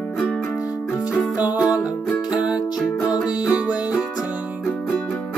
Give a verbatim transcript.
If you fall, I will catch you while you're waiting.